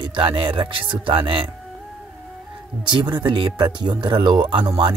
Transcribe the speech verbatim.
ತಾನೇ ರಕ್ಷಿಸುತ್ತಾನೆ. ಜೀವನದಲ್ಲಿ ಪ್ರತಿಯೊಂದರಲ್ಲೂ ಅನುಮಾನ